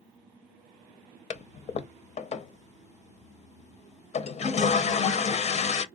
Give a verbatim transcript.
(no speech)